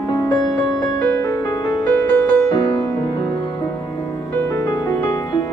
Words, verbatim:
(no speech)